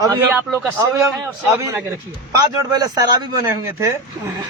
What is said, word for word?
अभी आप लोग का अभी हम अभी पाँच मिनट पहले शराबी बने होंगे थे।